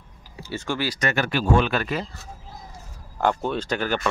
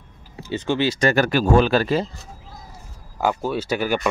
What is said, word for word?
इसको भी इस तरह करके घोल करके आपको इस तरह करके